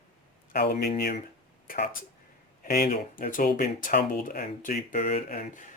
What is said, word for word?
aluminium cut handle. It's all been tumbled and deburred, and